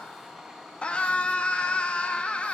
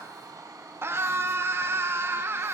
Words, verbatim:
(no speech)